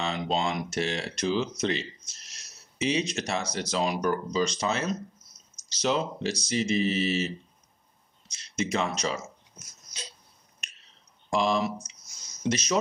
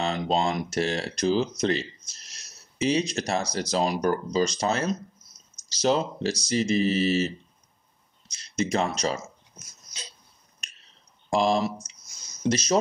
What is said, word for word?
and one, two, three. Each it has its own burst time. So let's see the the Gantt chart. Um, the short